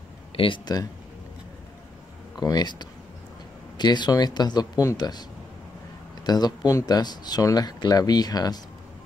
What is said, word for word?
esta con esto. ¿Qué son estas dos puntas? Estas dos puntas son las clavijas